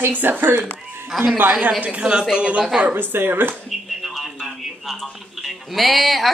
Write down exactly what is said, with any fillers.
takes up her. You might have to cut out the little part with Sam. Man,